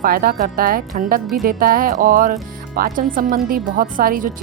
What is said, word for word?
फ़ायदा करता है, ठंडक भी देता है और पाचन संबंधी बहुत सारी जो